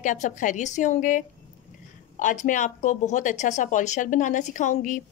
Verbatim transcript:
कि आप सब खैरियत से होंगे। आज मैं आपको बहुत अच्छा सा पॉलिशर बनाना सिखाऊंगी।